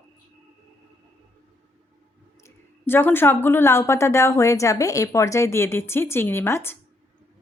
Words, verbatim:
যখন সবগুলো লাউ পাতা দেওয়া হয়ে যাবে এই পর্যায়ে দিয়ে দিচ্ছি চিংড়ি মাছ।